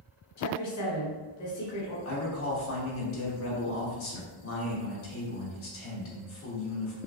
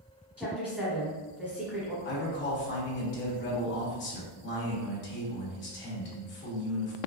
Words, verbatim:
Chapter seven. The Secret Order. I recall finding a dead rebel officer lying on a table in his tent in full uniform.